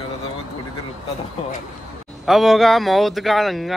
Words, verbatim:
तो थोड़ी देर रुकता था। अब होगा मौत का रंगा।